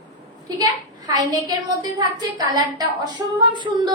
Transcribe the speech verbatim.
ঠিক আছে, হাই নেকের মধ্যে থাকছে, কালারটা অসম্ভব সুন্দর।